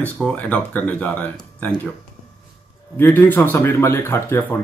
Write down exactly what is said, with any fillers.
इसको अडॉप्ट करने जा रहे हैं। Thank you. Greetings from Sameer Malik, हाटकेया foundation.